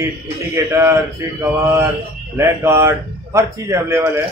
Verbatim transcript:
Indicator, seat cover, leg guard, हर चीज available है।